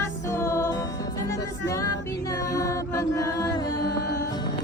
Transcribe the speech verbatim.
Sa landas na pinapangarap.